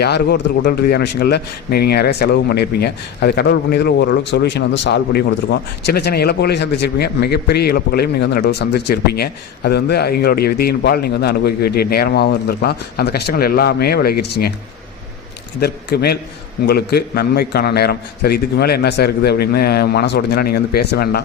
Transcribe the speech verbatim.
யாருக்கோ ஒருத்தருக்கு உடல் ரீதியான விஷயங்களில் நீங்கள் நிறைய செலவும் பண்ணியிருப்பீங்க. அது கடவுள் புண்ணியத்தில் ஓரளவுக்கு சொல்யூஷன் வந்து சால்வ் பண்ணி கொடுத்துருக்கோம். சின்ன சின்ன இழப்புகளையும் சந்திச்சிருப்பீங்க, மிகப்பெரிய இழப்புகளையும் நீங்கள் வந்து நடுவு சந்திச்சிருப்பீங்க. அது வந்து எங்களுடைய விதியின் பால் நீங்கள் வந்து அனுபவிக்க வேண்டிய நேரமாகவும் இருந்திருக்கலாம். அந்த கஷ்டங்கள் எல்லாமே விலகிடுச்சிங்க. இதற்கு மேல் உங்களுக்கு நன்மைக்கான நேரம். சரி, இதுக்கு மேலே என்ன சார் இருக்குது அப்படின்னு மனசு உடஞ்சினா நீங்கள் வந்து பேச வேண்டாம்.